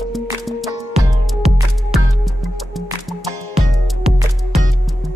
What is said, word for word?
(no speech)